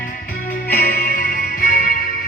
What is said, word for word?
(no speech)